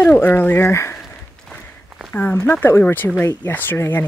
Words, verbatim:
a little earlier. Um, not that we were too late yesterday anyway.